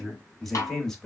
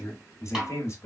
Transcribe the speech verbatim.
is a famous